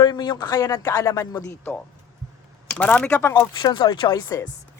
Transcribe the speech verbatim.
mo yung kakayanan at kaalaman mo dito. Marami ka pang options or choices.